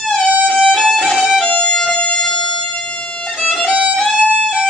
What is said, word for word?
(no speech)